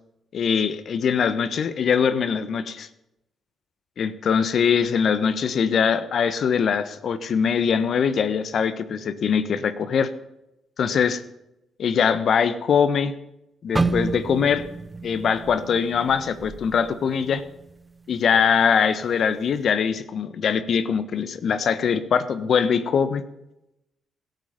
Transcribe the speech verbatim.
eh, ella en las noches, ella duerme en las noches. Entonces, en las noches ella, a eso de las ocho y media, nueve, ya ella sabe que pues, se tiene que recoger. Entonces, ella va y come, después de comer, eh, va al cuarto de mi mamá, se acuesta un rato con ella, y ya a eso de las diez ya le dice como, ya le pide como que les- la saque del cuarto, vuelve y come,